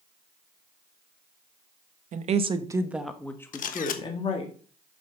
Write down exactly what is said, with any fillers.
And Asa did that which was good and right.